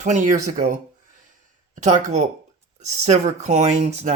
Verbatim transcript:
twenty years ago, I talked about silver coins. Now